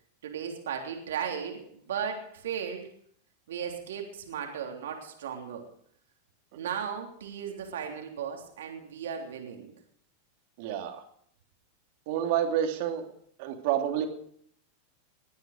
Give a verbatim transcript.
Today's party tried but failed. We escaped smarter, not stronger. Now, tea is the final boss and we are winning. Yeah. Phone vibration and probably